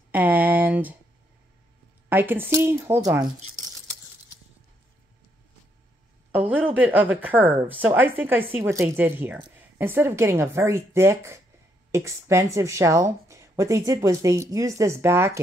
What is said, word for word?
And I can see, hold on, a little bit of a curve. So I think I see what they did here. Instead of getting a very thick, expensive shell, what they did was they used this backing